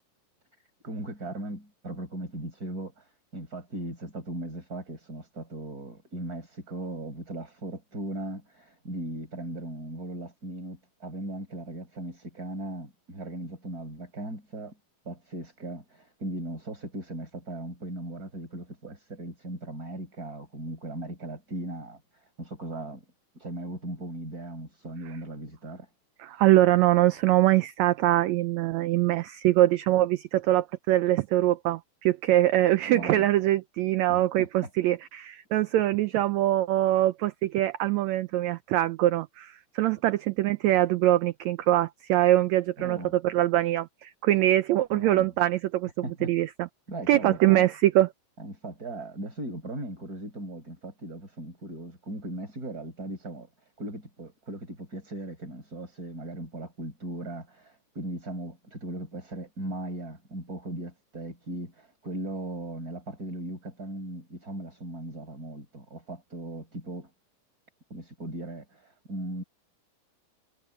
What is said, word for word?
Comunque Carmen, proprio come ti dicevo, infatti c'è stato un mese fa che sono stato in Messico, ho avuto la fortuna di prendere un volo last minute, avendo anche la ragazza messicana, mi ha organizzato una vacanza pazzesca, quindi non so se tu sei mai stata un po' innamorata di quello che può essere il Centro America o comunque l'America Latina, non so cosa, ci hai mai avuto un po' un'idea, un sogno di andarla a visitare? Allora, no, non sono mai stata in, in Messico, diciamo, ho visitato la parte dell'Est Europa più che, eh, più che Oh. l'Argentina o quei posti lì. Non sono, diciamo, posti che al momento mi attraggono. Sono stata recentemente a Dubrovnik in Croazia e ho un viaggio Oh. prenotato per l'Albania, quindi siamo proprio Wow. lontani sotto questo punto di vista. Beh, Che hai fatto in cavolo. Messico? Eh, infatti, eh, adesso dico, però mi ha incuriosito molto, infatti dopo sono curioso. Comunque in Messico in realtà, diciamo, quello che ti può, quello che ti può piacere, che non so se magari un po' la cultura, quindi diciamo tutto quello che può essere Maya, un poco di Aztechi, quello nella parte dello Yucatan, diciamo, me la sono mangiata molto. Ho fatto tipo, come si può dire,